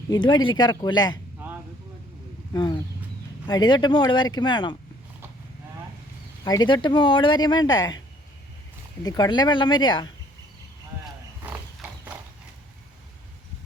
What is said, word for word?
ഇത് വടിയിലേക്ക് ഇറക്കും അല്ലേ? ആ അടി തൊട്ട് മോള് വരയ്ക്കും വേണം. അടി തൊട്ട് മോള് വരെയും വേണ്ടേ? ഇതിൽ കൂടല്ലേ വെള്ളം വരിക?